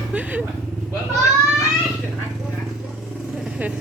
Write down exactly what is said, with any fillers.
เบิ้งเลย